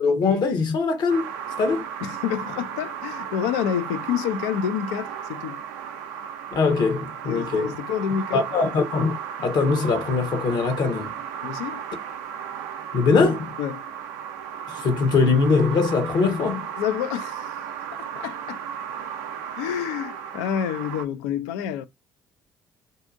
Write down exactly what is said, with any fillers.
Le Rwanda, ils y sont à la CAN cette année? Le Rwanda, on avait fait qu'une seule CAN, deux mille quatre, c'est tout. Ah, ok. Ok. C'était quoi en deux mille quatre? Attends, attends, attends. Attends, nous, c'est la première fois qu'on est à la CAN. Moi aussi? Le Bénin? Ouais. Je fais tout le temps éliminer. Là, c'est la première fois. Ça va. Ah ouais, mais non, donc on est pareil alors.